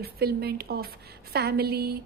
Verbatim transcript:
fulfillment of family,